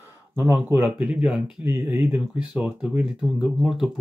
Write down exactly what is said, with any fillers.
non ho ancora peli bianchi lì e idem qui sotto, quindi tungo molto